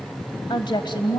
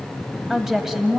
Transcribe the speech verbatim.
Objection one.